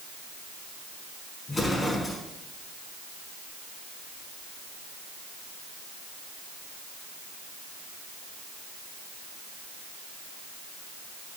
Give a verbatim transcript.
(no speech)